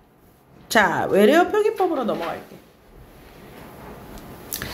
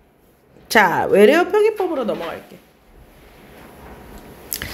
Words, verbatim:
자, 외래어 표기법으로 넘어갈게.